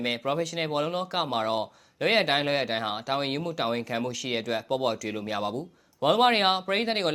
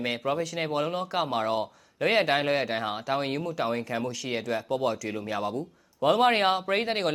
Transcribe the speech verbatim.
မဲ့ professional ဘောလုံးလောကမှာတော့လွှဲရတိုင်းလွှဲရတိုင်းဟာတာဝန်ယူမှုတာဝန်ခံမှုရှိတဲ့အတွက်ပေါ်ပေါ်တွေ့လို့မရပါဘူးဘောလုံးမတွေဟာပရိသတ်တွေကို